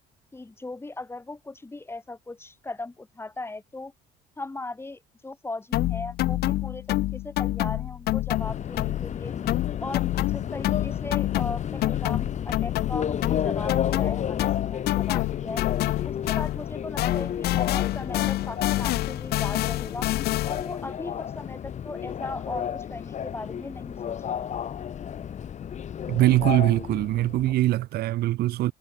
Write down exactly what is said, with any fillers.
कि जो भी अगर वो कुछ भी ऐसा कुछ कदम उठाता है, तो हमारे जो फ़ौजी हैं, वो भी पूरे तरीके से तैयार हैं उनको जवाब देने के लिए और जिस तरीके से अ, पहलगाम अटैक का हमने जवाब दिया है, पाकिस्तान ने जवाब दिया है, उसके बाद मुझे तो लगता है कि बहुत समय तक पाकिस्तान को ये याद रहेगा और वो अभी कुछ समय तक तो ऐसा और कुछ करने के बारे में नहीं सोचेंगे। बिल्कुल बिल्कुल, मेरे को भी यही लगता है, बिल्कुल सोच